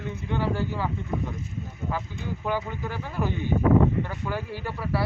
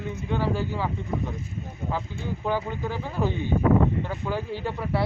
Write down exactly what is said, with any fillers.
engineer हम जाकि मापिथिलु sir मापिकी खोलाखोली करने रही है खोला ये